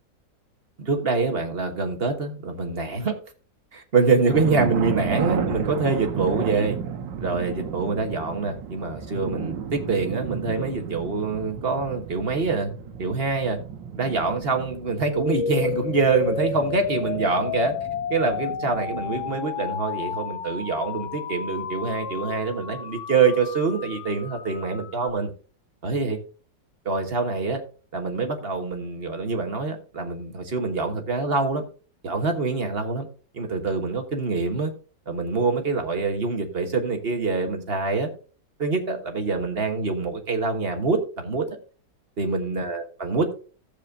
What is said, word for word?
Trước đây á bạn là gần Tết á là mình nản, mình nhìn những cái nhà mình bị nản á, mình có thuê dịch vụ về, rồi dịch vụ người ta dọn nè, nhưng mà hồi xưa mình tiếc tiền á, mình thuê mấy dịch vụ có triệu mấy à, triệu hai à, đã dọn xong mình thấy cũng y chang, cũng dơ, mình thấy không khác gì mình dọn cả. Cái là cái sau này cái mình quyết mới quyết định thôi vậy thôi mình tự dọn luôn, mình tiết kiệm được triệu hai, triệu hai đó mình lấy mình đi chơi cho sướng, tại vì tiền đó là tiền mẹ mình cho mình, bởi vậy. Rồi sau này á là mình mới bắt đầu mình, gọi là, như bạn nói á, là mình hồi xưa mình dọn thật ra nó lâu lắm, dọn hết nguyên cái nhà lâu lắm, nhưng mà từ từ mình có kinh nghiệm á, rồi mình mua mấy cái loại, à, dung dịch vệ sinh này kia về mình xài á. Thứ nhất á là bây giờ mình đang dùng một cái cây lau nhà mousse, bằng mousse á, thì mình, à bằng mousse.